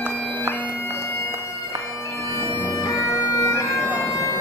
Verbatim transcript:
(no speech)